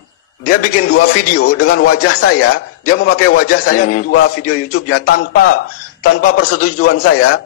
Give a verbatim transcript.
dia bikin dua video dengan wajah saya, dia memakai wajah saya hmm. di dua video YouTube-nya tanpa tanpa persetujuan saya.